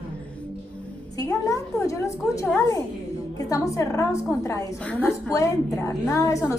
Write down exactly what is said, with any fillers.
Sigue hablando, yo lo escucho, dale. Que estamos cerrados contra eso, no nos puede entrar, nada de eso nos